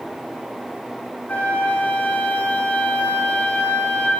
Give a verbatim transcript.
(no speech)